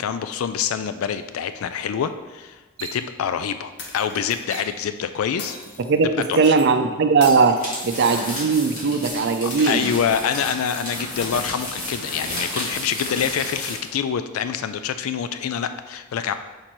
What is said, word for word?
كمان بخصوصا بالسمنه البلدي بتاعتنا الحلوه بتبقى رهيبه، او بزبده قالب زبده كويس انت كده تبقى تحفه. بتتكلم عن حاجه بتاعت جديد جدودك على جديد. ايوه انا انا انا جدي الله يرحمه كان كده، يعني ما يكون ما بيحبش الجبنه اللي هي فيها فلفل كتير وتتعمل سندوتشات فين وطحينه، لا يقول لك